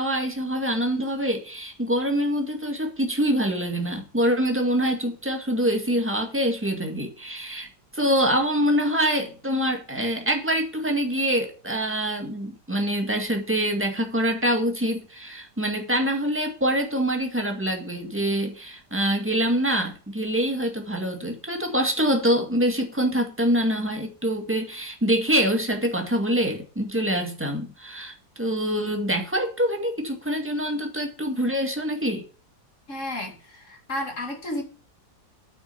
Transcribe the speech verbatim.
এইসব হবে, আনন্দ হবে। গরমের মধ্যে তো ওসব কিছুই ভালো লাগে না। গরমে তো মনে হয় চুপচাপ শুধু এসির হাওয়া খেয়ে শুয়ে থাকি। তো আমার মনে হয় তোমার আহ, একবার একটুখানি গিয়ে আহ, মানে তার সাথে দেখা করাটা উচিত। মানে তা না হলে পরে তোমারই খারাপ লাগবে যে আহ, গেলাম না, গেলেই হয়তো ভালো হতো, একটু হয়তো কষ্ট হতো, বেশিক্ষণ থাকতাম না, না হয় একটু ওকে দেখে ওর সাথে কথা বলে চলে আসতাম। তো দেখো একটুখানি কিছুক্ষণের জন্য অন্তত একটু ঘুরে এসো নাকি। হ্যাঁ, আর আরেকটা